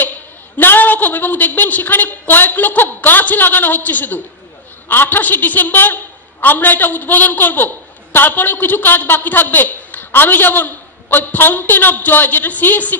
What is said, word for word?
নানা রকম, এবং দেখবেন সেখানে কয়েক লক্ষ গাছ লাগানো হচ্ছে। শুধু আঠাশে ডিসেম্বর আমরা এটা উদ্বোধন করব, তারপরেও কিছু কাজ বাকি থাকবে। আমি যেমন ওই ফাউন্টেন অফ জয়, যেটা সিএসসি